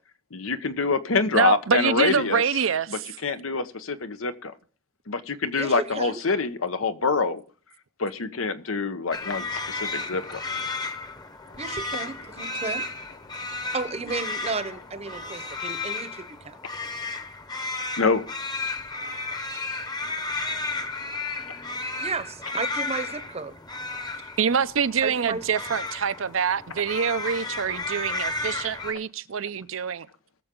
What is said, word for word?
You can do a pin drop no, but and you a do radius, the radius, but you can't do a specific zip code. But you can do yes, like the can. whole city or the whole borough, but you can't do like one specific zip code. Yes, you can. You can. Oh, you mean not in? I mean in Facebook. In, in YouTube, you can. No. Yes, I do my zip code. You must be doing a different type of ad, video reach, or are you doing efficient reach? What are you doing?